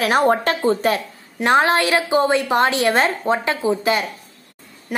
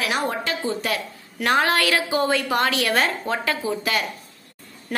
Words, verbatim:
ஒட்டக்கூத்தர். நாலாயிரக்கோவை பாடியவர் ஒட்டக்கூத்தர்.